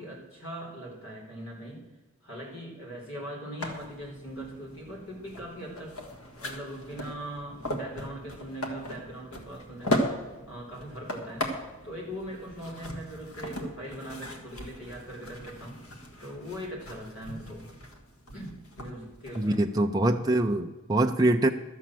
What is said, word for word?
अच्छा लगता है कहीं न कहीं। हालाँकि वैसी आवाज़ तो नहीं आ पाती जैसे सिंगर्स की होती है, पर फिर भी काफ़ी हद तक मतलब बिना बैकग्राउंड के सुनने का, बैकग्राउंड के साथ सुनने का काफ़ी फ़र्क होता है। तो एक वो मेरे को शौक है, मैं फिर उससे एक फाइल बना कर खुद के लिए तैयार करके रख लेता हूँ, तो वो एक अच्छा लगता है मेरे को। ये तो बहुत बहुत क्रिएटिव